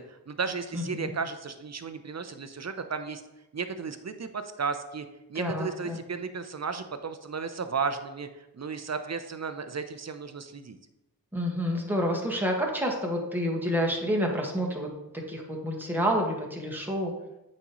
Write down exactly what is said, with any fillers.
Но даже если серия Мгм. кажется, что ничего не приносит для сюжета, там есть некоторые скрытые подсказки, некоторые Так, так. второстепенные персонажи потом становятся важными, ну и, соответственно, на- за этим всем нужно следить. Мгм. Здорово. Слушай, а как часто вот ты уделяешь время просмотру вот таких вот мультсериалов либо телешоу?